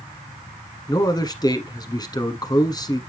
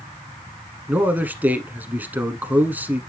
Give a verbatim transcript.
No other state has bestowed closed-seat